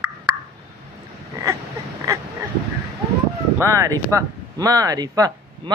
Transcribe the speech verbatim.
Marifa, Marifa.